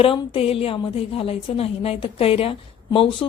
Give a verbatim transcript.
गरम तेल यामध्ये घालायचं नाही, नाहीतर कैऱ्या मऊसूत